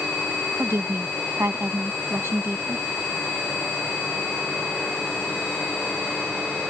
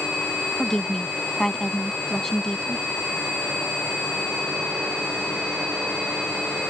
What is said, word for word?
Forgive me, cried Edna, blushing deeply.